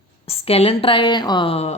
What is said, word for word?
स्कॅलन try